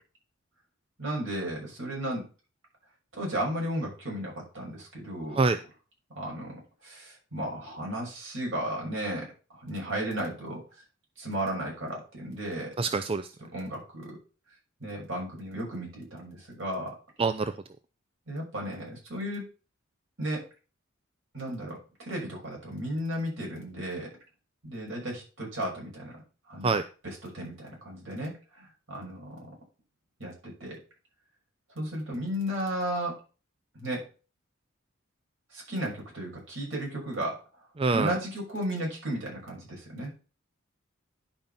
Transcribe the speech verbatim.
なんで、それなん当時あんまり音楽興味なかったんですけど、はい。あの、まあ、話がね、に入れないとつまらないからっていうんで、確かにそうですね。その音楽、ね、番組をよく見ていたんですが、ああ、なるほど。で、やっぱね、そういうね、なんだろう、テレビとかだとみんな見てるんで、で、だいたいヒットチャートみたいな、あの、はい。ベストテンみたいな感じでね、あの、やってて、そうするとみんな、ね、好きな曲というか聴いてる曲が、同うん。じ曲をみんな聴くみたいな感じですよね。